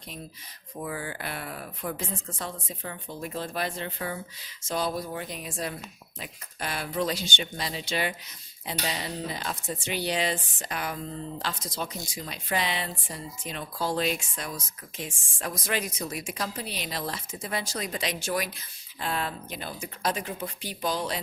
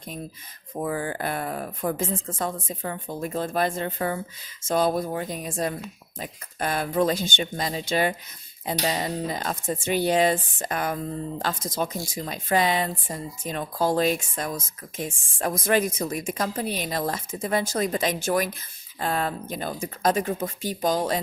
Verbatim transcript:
working for uh, for a business consultancy firm, for a legal advisory firm. So I was working as a like a relationship manager. And then after three years, um, after talking to my friends and, you know, colleagues, I was okay. I was ready to leave the company, and I left it eventually. But I joined, um, you know, the other group of people, and